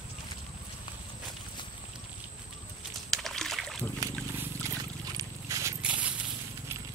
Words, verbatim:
(no speech)